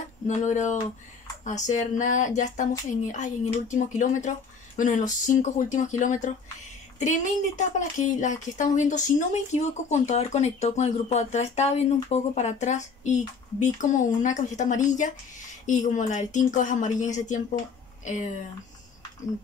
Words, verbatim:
no logro hacer nada. Ya estamos en, ay, en el último kilómetro, bueno, en los cinco últimos kilómetros. Tremenda etapa la que, la que estamos viendo. Si no me equivoco, Contador conectó con el grupo de atrás. Estaba viendo un poco para atrás y vi como una camiseta amarilla, y como la del Tinko es amarilla en ese tiempo, eh,